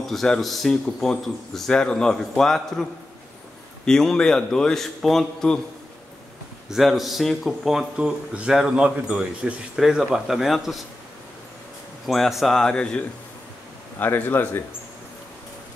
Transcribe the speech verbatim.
zero cinco ponto zero nove quatro e cento e sessenta e dois ponto zero cinco ponto zero nove dois. Esses três apartamentos com essa área de, área de lazer.